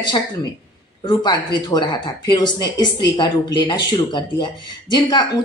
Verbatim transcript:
नक्षत्र में रूपांतरित हो रहा था। फिर उसने स्त्री का रूप लेना शुरू कर दिया, जिनका